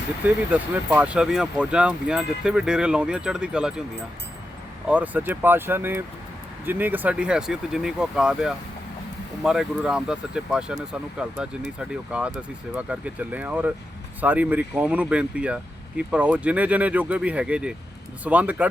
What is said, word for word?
ਜਿੱਥੇ ਵੀ ਦਸਵੇਂ ਪਾਤਸ਼ਾਹ ਦੀਆਂ ਫੌਜਾਂ ਹੁੰਦੀਆਂ, ਜਿੱਥੇ ਵੀ ਡੇਰੇ ਲਾਉਂਦੀਆਂ, ਚੜ੍ਹਦੀ ਕਲਾ 'ਚ ਹੁੰਦੀਆਂ। ਔਰ ਸੱਚੇ ਪਾਤਸ਼ਾਹ ਨੇ ਜਿੰਨੀ ਕੁ ਸਾਡੀ ਹੈਸੀਅਤ, ਜਿੰਨੀ ਕੁ ਔਕਾਤ ਆ, ਉਹ ਮਹਾਰਾਜ ਗੁਰੂ ਰਾਮਦਾਸ ਸੱਚੇ ਪਾਤਸ਼ਾਹ ਨੇ ਸਾਨੂੰ ਘੱਲਤਾ। ਜਿੰਨੀ ਸਾਡੀ ਔਕਾਤ ਅਸੀਂ ਸੇਵਾ ਕਰਕੇ ਚੱਲੇ ਹਾਂ। ਔਰ ਸਾਰੀ ਮੇਰੀ ਕੌਮ ਨੂੰ ਬੇਨਤੀ ਆ ਕਿ ਭਰਾਓ, ਜਿੰਨੇ ਜਿੰਨੇ ਜੋਗੇ ਵੀ ਹੈਗੇ ਜੇ, ਦਸਵੰਧ ਕੱਢ